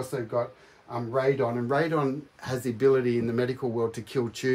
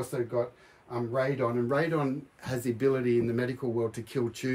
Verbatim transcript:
Also got um, radon, and radon has the ability in the medical world to kill tumours.